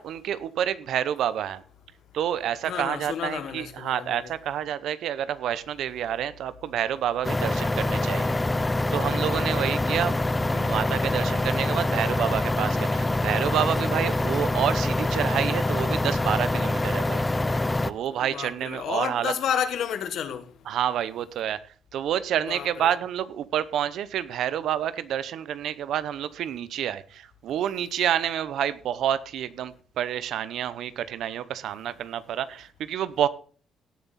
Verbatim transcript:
उनके ऊपर एक भैरव बाबा है। तो ऐसा हाँ, कहा हाँ, जाता है कि हाँ ऐसा कहा जाता है कि अगर आप वैष्णो देवी आ रहे हैं तो आपको भैरव बाबा के दर्शन करने चाहिए। तो हम लोगों ने वही किया, माता के दर्शन करने के बाद भैरव बाबा के पास गए। भैरव बाबा भी भाई वो और सीधी चढ़ाई है, तो वो भी दस बारह किलोमीटर है। तो वो भाई चढ़ने में और हालत दस बारह किलोमीटर चलो। हाँ भाई वो तो है। तो वो चढ़ने के बाद हम लोग ऊपर पहुंचे, फिर भैरव बाबा के दर्शन करने के बाद हम लोग फिर नीचे आए। वो नीचे आने में भाई बहुत ही एकदम परेशानियां हुई, कठिनाइयों का सामना करना पड़ा, क्योंकि वो